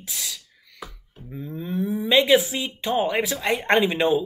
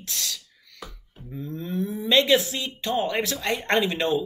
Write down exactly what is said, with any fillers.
mega feet tall. I don't even know